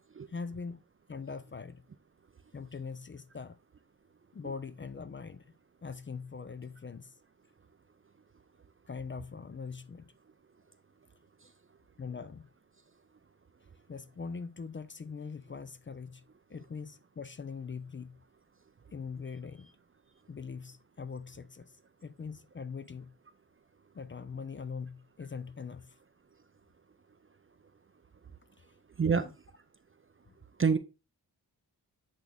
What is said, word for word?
has been underfied. Emptiness is the body and the mind asking for a different kind of uh, nourishment. And uh, responding to that signal requires courage. It means questioning deeply ingrained beliefs about success. It means admitting that uh, money alone isn't enough. Yeah, thank you.